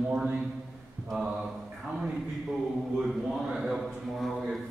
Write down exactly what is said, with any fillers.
morning. Uh, how many people would want to help tomorrow if